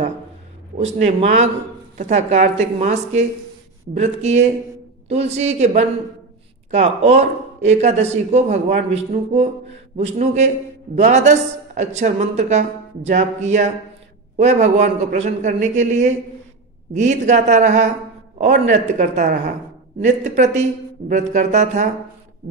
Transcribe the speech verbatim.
उसने माघ तथा कार्तिक मास के व्रत किए। तुलसी के वन का और एकादशी को भगवान विष्णु को विष्णु के द्वादश अक्षर मंत्र का जाप किया। वह भगवान को प्रसन्न करने के लिए गीत गाता रहा और नृत्य करता रहा। नित्य प्रति व्रत करता था।